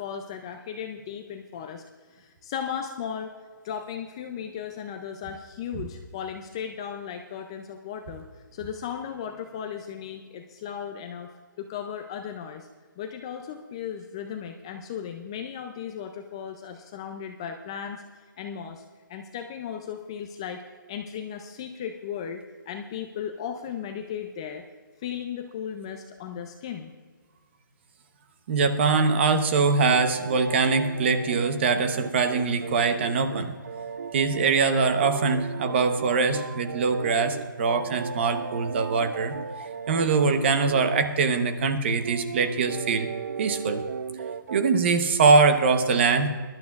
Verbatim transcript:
waterfalls that are hidden deep in forest. Some are small, dropping few meters, and others are huge, falling straight down like curtains of water. So the sound of waterfall is unique, it's loud enough to cover other noise, but it also feels rhythmic and soothing. Many of these waterfalls are surrounded by plants and moss, and stepping also feels like entering a secret world, and people often meditate there, feeling the cool mist on their skin. Japan also has volcanic plateaus that are surprisingly quiet and open. These areas are often above forest with low grass, rocks, and small pools of water. Even though volcanoes are active in the country, these plateaus feel peaceful. You can see far across the land,